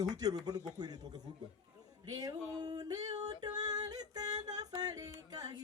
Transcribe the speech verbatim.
hutie rwimbo niguo kwiritwo kibungo riu ni utwarite thabari